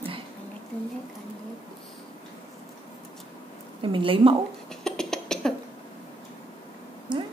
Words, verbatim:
Để mình lấy mẫu.